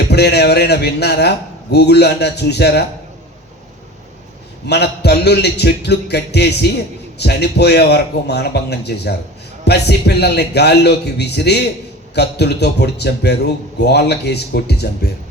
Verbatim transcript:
ఎప్పుడైనా ఎవరైనా విన్నారా? గూగుల్లో అన్నా చూసారా? మన తల్లుల్ని చెట్లు కట్టేసి చనిపోయే వరకు మానభంగం చేశారు. పసిపిల్లల్ని గాల్లోకి విసిరి కత్తులతో పొడి చంపారు, గోళ్ళకి వేసి కొట్టి చంపారు.